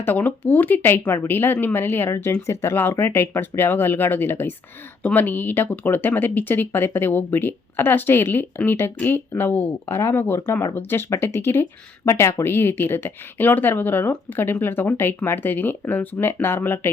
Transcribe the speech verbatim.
ತಗೊಂಡು ಪೂರ್ತಿ ಟೈಟ್ ಮಾಡಿಬಿಡಿ. ಇಲ್ಲ ನಿಮ್ಮ ಮನೇಲಿ ಯಾರು ಜೆಂಟ್ಸ್ ಇರ್ತಾರಲ್ಲ ಅವ್ರ ಕಡೆ ಟೈಟ್ ಮಾಡಿಸ್ಬಿಡಿ. ಆವಾಗ ಅಲ್ಗಾಡೋದಿಲ್ಲ ಗೈಸ್, ತುಂಬ ನೀಟಾಗಿ ಕೂತ್ಕೊಳ್ಳುತ್ತೆ. ಮತ್ತು ಬಿಚ್ಚೋದಿಕ್ಕೆ ಪದೇ ಪದೇ ಹೋಗ್ಬಿಡಿ, ಅದು ಅಷ್ಟೇ ಇರಲಿ. ನೀಟಾಗಿ ನಾವು ಆರಾಮಾಗಿ ವರ್ಕ್ನ ಮಾಡ್ಬೋದು. ಜಸ್ಟ್ ಬಟ್ಟೆ ತೆಗೀರಿ, ಬಟ್ಟೆ ಹಾಕೊಳ್ಳಿ, ಈ ರೀತಿ ಇರುತ್ತೆ. ಇಲ್ಲಿ ನೋಡ್ತಾ ಇರ್ಬೋದು ನಾನು ಕಟಿಂಗ್ ಪ್ಲೇಯರ್ ತೊಗೊಂಡು ಟೈಟ್ ಮಾಡ್ತಾಯಿದ್ದೀನಿ. ನಾನು ಸುಮ್ಮನೆ ನಾರ್ಮಲಾಗಿ ಟೈಟ್